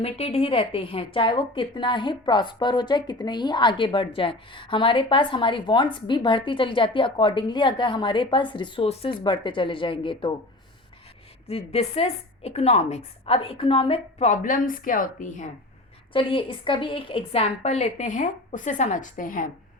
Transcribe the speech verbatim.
Limited ही रहते हैं, चाहे वो कितना ही प्रॉस्पर हो जाए, कितने ही आगे बढ़ जाए। हमारे पास हमारी वांट्स भी बढ़ती चली जाती है अकॉर्डिंगली, अगर हमारे पास रिसोर्सेज बढ़ते चले जाएंगे तो। This is economics. अब इकोनॉमिक प्रॉब्लम्स क्या होती हैं, चलिए इसका भी एक एग्जाम्पल लेते हैं, उससे समझते हैं।